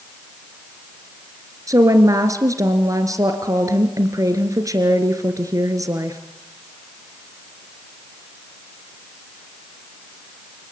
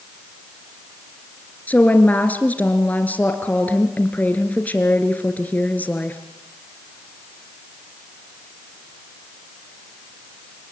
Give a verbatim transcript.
So when mass was done, Lancelot called him and prayed him for charity for to hear his life.